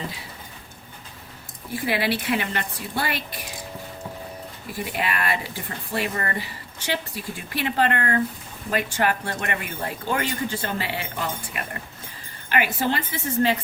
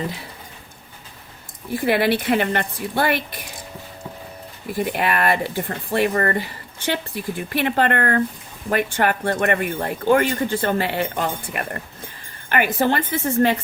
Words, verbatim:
You could add any kind of nuts you'd like. You could add different flavored chips. You could do peanut butter, white chocolate, whatever you like. Or you could just omit it all together. Alright, so once this is mixed,